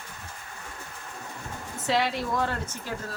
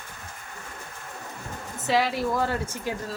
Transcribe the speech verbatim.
sorry ஓரம் அடிச்சு கேட்டு